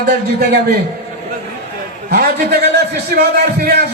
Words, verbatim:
জিতে যাবে। হ্যাঁ, জিতে গেলে সৃষ্টিবাদ আর ফিরে আসবে।